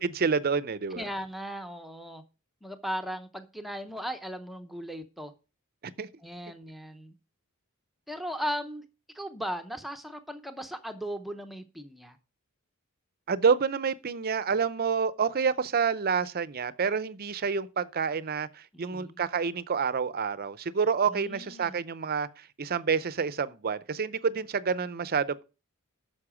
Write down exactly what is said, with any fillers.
Tipid sila doon, eh, 'di ba? Kaya nga, oo. Kumbaga parang 'pag kinain mo, ay alam mong gulay 'to, 'yan, 'yan. Pero, um, ikaw ba nasasarapan ka ba sa adobo na may pinya? Adobo na may pinya, alam mo okey ako sa lasa niya, pero hindi siya yung pagkain na yung Mm. kakainin ko araw-araw. Siguro okey na siya Hmm. sa'kin yung mga isang beses sa isang buwan, kasi hindi ko din siya gano'n masyado